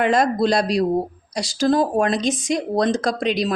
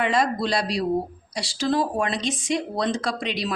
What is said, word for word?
ಗುಲಾಬಿ ಹೂವು ಅಷ್ಟನ್ನು ಒಣಗಿಸಿ ಒಂದು ಕಪ್ ರೆಡಿ ಮಾಡಿ